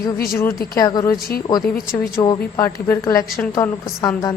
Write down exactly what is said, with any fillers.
ਵੀ ਜ਼ਰੂਰ ਦੇਖਿਆ ਕਰੋ ਜੀ। ਉਹਦੇ ਵਿੱਚ ਵੀ ਜੋ ਵੀ ਪਾਰਟੀ ਵੇਅਰ ਕਲੈਕਸ਼ਨ ਤੁਹਾਨੂੰ ਪਸੰਦ ਆ